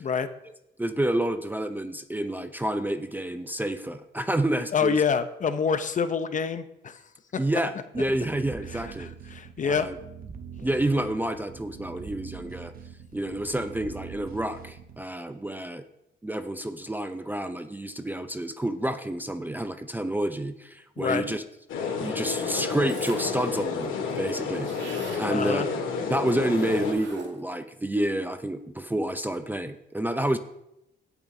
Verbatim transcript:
Right. There's been a lot of developments in like trying to make the game safer and less. Oh yeah, a more civil game. yeah, yeah, yeah, yeah, exactly. Yeah, uh, yeah. Even like when my dad talks about when he was younger, you know, there were certain things like in a ruck uh, where everyone's sort of just lying on the ground. Like you used to be able to. It's called rucking somebody. It had like a terminology where right. you just you just scraped your studs on them basically, and uh, that was only made illegal like the year I think before I started playing, and that that was